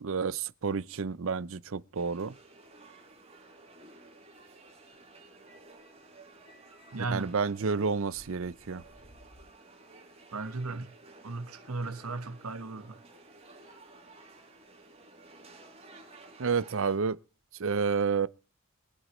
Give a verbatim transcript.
e, spor için bence çok doğru. Yani Yani bence öyle olması gerekiyor. bence de onu küçükten öğretseler çok daha iyi olurdu. Evet abi. Eee,